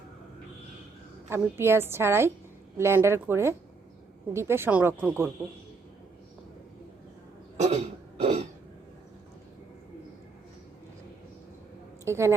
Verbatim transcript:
আমি পেঁয়াজ ছাড়াই ব্লেন্ডার করে ডিপে সংরক্ষণ করব। এখানে